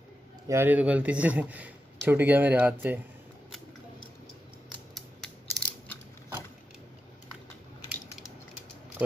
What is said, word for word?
यार ये तो गलती से छूट गया मेरे हाथ से।